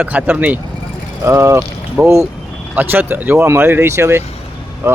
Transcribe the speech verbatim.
ખાતરની બહુ અછત જોવા મળી રહી છે. હવે